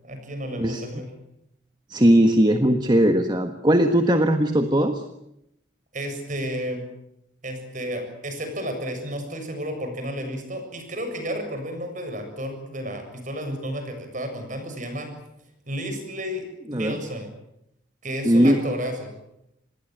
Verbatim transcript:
¿A quién no le gusta Es- Queen? sí, sí, es muy chévere. O sea, ¿cuáles tú te habrás visto todos? Este, este, excepto la tres, no estoy seguro por qué no la he visto. Y creo que ya recordé el nombre del actor de la pistola desnuda que te estaba contando. Se llama Leslie A ver. Nielsen, que es un Li- actorazo.